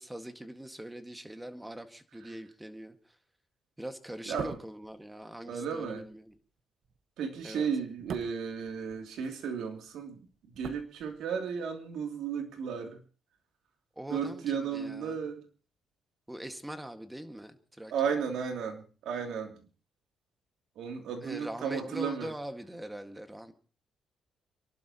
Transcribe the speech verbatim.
saz ekibinin söylediği şeyler mi Arap Şükrü diye yükleniyor. Biraz karışık o Ya konular ya. Hangisi öyle doğru mi? bilmiyorum. Peki şey Evet. eee şeyi seviyor musun? Gelip çöker yalnızlıklar. O adam Dört kimdi ya? yanımda. Bu Esmer abi değil mi? Trakyalı. Aynen aynen. Aynen. Onun E, adını tam rahmetli oldu hatırlamıyorum. abi de herhalde. Rah